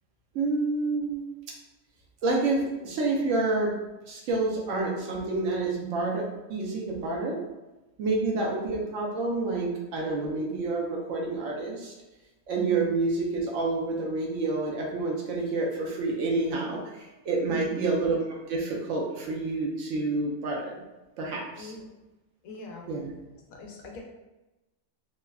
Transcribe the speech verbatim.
Mm, like if say if your skills aren't something that is barter easy to barter, maybe that would be a problem. Like, I don't know, maybe you're a recording artist and your music is all over the radio and everyone's going to hear it for free anyhow. It might be a little more difficult for you to barter, perhaps. Y- Yeah. Yeah. It's, it's, I